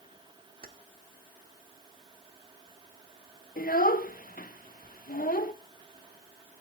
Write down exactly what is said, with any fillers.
No. No.